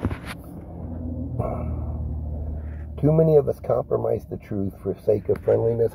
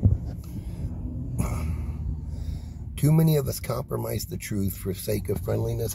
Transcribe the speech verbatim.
Too many of us compromise the truth for sake of friendliness.